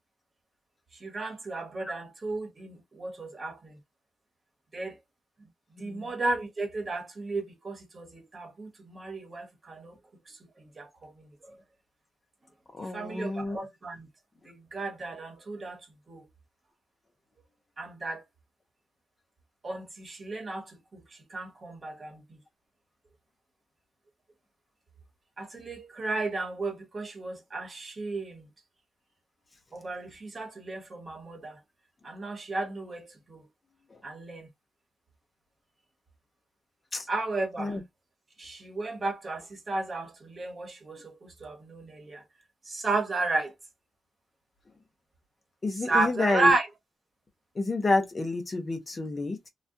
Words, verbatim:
She ran to her brother and told him what was happening. Then the mother rejected Atule because it was a taboo to marry a wife who cannot cook soup in their community. The family of her Oh, husband, they gathered and told her to go, and that until she learn how to cook, she can't come back and be. Atule cried and wept because she was ashamed of her refusal to learn from her mother, and now she had nowhere to go and learn. mm, However, she went back to her sister's house to learn what she was supposed to have known earlier. Serves her right. isn't Serves isn't her that right. isn't that a little bit too late?